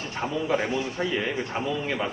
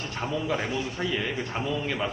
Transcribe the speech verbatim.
자몽과 레몬 사이에 그 자몽의 맛을